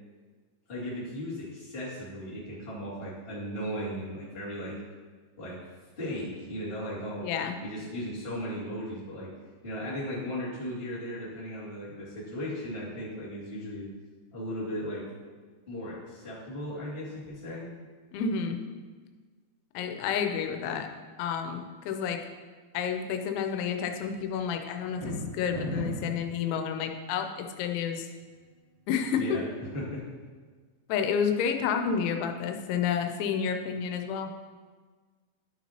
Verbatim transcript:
like if it's used excessively, it can come off like annoying and like very like like fake, you know, like oh Yeah. you're just using so many emojis, but like you know, I think like one or two here or there, depending on the like the situation, I think like is usually a little bit like more acceptable, I guess you could say. Mhm. I I agree with that. Um, 'cause like I like sometimes when I get texts from people, I'm like, I don't know if this is good, but then they send an emo and I'm like, oh, it's good news. Yeah. But it was great talking to you about this and uh, seeing your opinion as well.